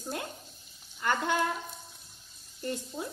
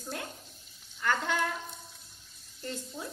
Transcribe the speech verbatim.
इसमें आधा टीस्पून